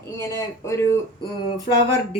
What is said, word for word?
ഇങ്ങനെ ഒരു ഫ്ലവർ